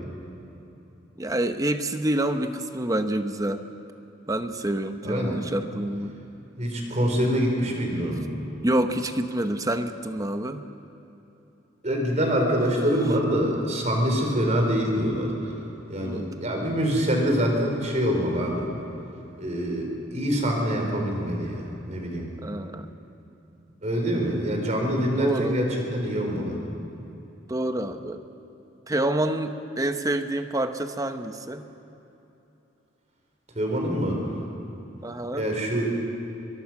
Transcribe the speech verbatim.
Ya hepsi değil ama bir kısmı bence güzel. Ben de seviyorum Teoman'ın Aynen. şarkılarını. Hiç konserine gitmiş miydin onun? Yok hiç gitmedim. Sen gittin mi abi? Ya giden arkadaşlarım var da sahnesi fena değil diyorlar. Yani ya bir müzisyende zaten şey olmalı abi. Ee, iyi sahne yapabilmeli yani. Ne bileyim. Ha, Öyle değil mi? Ya canlı dinlerken doğru. gerçekten iyi olmalı. Doğru abi. Teoman'ın en sevdiğin parçası hangisi? Teoman'ın mı? Aha. Ya şu